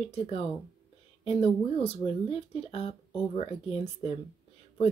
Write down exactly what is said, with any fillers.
to go, and the wheels were lifted up over against them. For